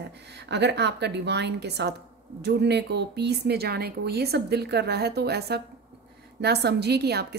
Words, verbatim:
है। अगर आपका डिवाइन के साथ जुड़ने को, पीस में जाने को ये सब दिल कर रहा है, तो ऐसा ना समझिए कि आपके